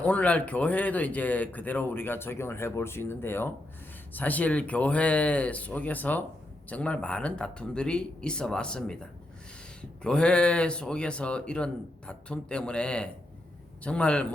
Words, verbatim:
오늘날 교회도 이제 그대로 우리가 적용을 해볼 수 있는데요. 사실 교회 속에서 정말 많은 다툼들이 있어 왔습니다. 교회 속에서 이런 다툼 때문에 정말